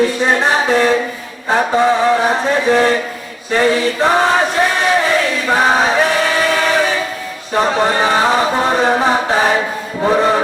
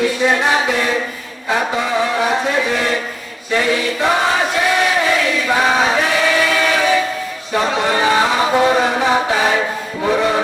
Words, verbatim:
সেনাকে কাতর আছে যে সেই তো আসে এইবারে স্বপ্ন পূর্ণতায়